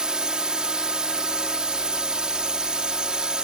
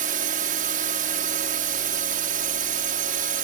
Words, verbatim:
(no speech)